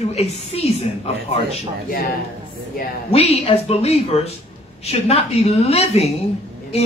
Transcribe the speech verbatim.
through a season of hardship. Yes, yes. We as believers should not be living